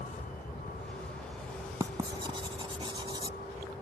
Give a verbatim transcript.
(no speech)